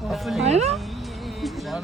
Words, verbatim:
Aynen.